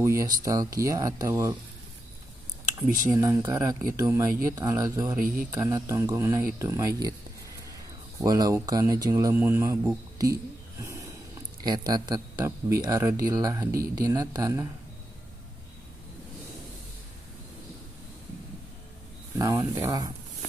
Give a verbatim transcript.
yastalqiya atawa bisi nangkarak itu mayit ala zuhrihi kana tonggongna itu mayit. Walau kana jeung lamun mah bukti eta tetap bi ardil lahdi dina tanah naon teh lah